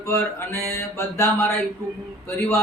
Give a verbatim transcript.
પર અને બધા મારા યુટ્યુબ પરિવાર